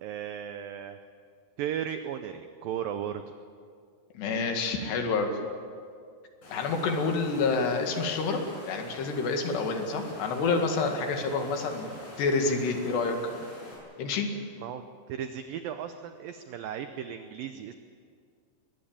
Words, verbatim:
آه... تيري اونري كورة برضه. ماشي حلو قوي. احنا ممكن نقول آه، اسم الشهرة، يعني مش لازم يبقى اسم الاولاني صح؟ انا بقول مثلا حاجه شبه مثلا تيريزيجيه، ايه رايك؟ يمشي؟ ما هو تريزيجيه ده اصلا اسم لعيب بالانجليزي، اسم